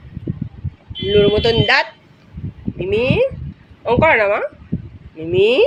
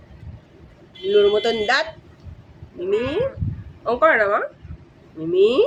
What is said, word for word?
লুর মতন দাঁত। মিমি অঙ্ক করো না মা। মিমি